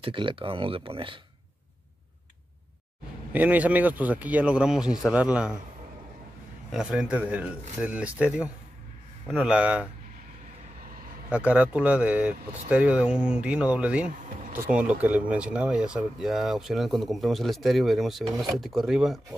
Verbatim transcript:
este que le acabamos de poner. Bien, mis amigos, pues aquí ya logramos instalar la, la frente del, del estéreo. Bueno, la, la carátula del estéreo de un DIN o doble DIN. Entonces, como lo que les mencionaba, ya, sabe, ya opcional cuando compremos el estéreo, veremos si se ve más estético arriba